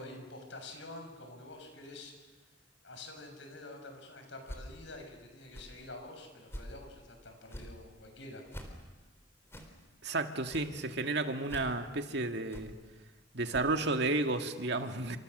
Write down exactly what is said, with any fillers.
Impostación, como que vos querés hacerle entender a la otra persona que está perdida y que te tiene que seguir a vos, pero en realidad vos estás tan perdido como cualquiera. Exacto, sí, se genera como una especie de desarrollo de egos, digamos,